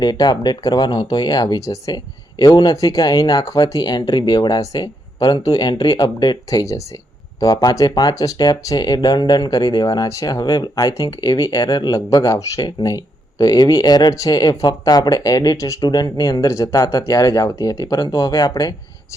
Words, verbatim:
Data update કરવાનો હતો એ આવી જશે. એવું નથી કે અહીં નાખવાથી એન્ટ્રી બેવડાશે, પરંતુ એન્ટ્રી અપડેટ થઈ જશે. તો આ પાંચે પાંચ સ્ટેપ છે એ ડન ડન કરી દેવાના છે. હવે આઈ થિંક એવી એરર લગભગ આવશે નહીં. તો એવી એરર છે એ ફક્ત આપણે એડિટ સ્ટુડન્ટની અંદર જતા હતા ત્યારે જ આવતી હતી, પરંતુ હવે આપણે